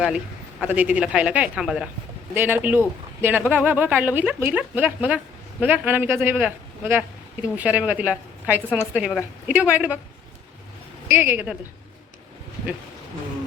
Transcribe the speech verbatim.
आली आता देते तिला खायला. काय थांबा जरा देणार पिल्लू देणार. बघा बघा बघा काढलं बघितलं बघितलं बघा बघा बघा अनामिकाचं हे बघा बघा किती हुशार आहे बघा. तिला खायचं समजतं हे बघा. इथे बघ बायकडे बघ. एक एक धर धर